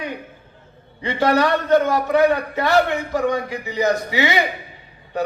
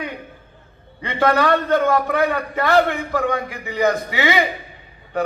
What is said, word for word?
ethanol जर वापरायला त्यावेळी परवानगी दिली असती